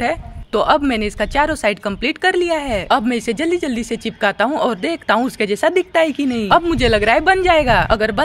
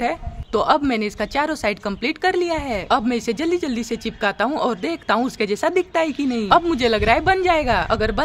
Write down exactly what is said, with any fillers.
है। तो अब मैंने इसका चारों साइड कंप्लीट कर लिया है। अब मैं इसे जल्दी जल्दी से चिपकाता हूँ और देखता हूँ उसके जैसा दिखता है कि नहीं। अब मुझे लग रहा है बन जाएगा। अगर